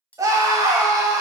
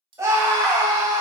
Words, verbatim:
(no speech)